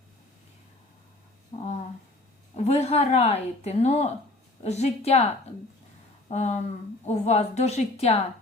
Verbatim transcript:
вигораєте, но життя у вас, до життя